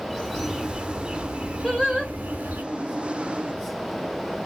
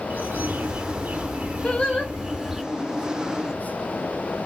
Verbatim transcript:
(no speech)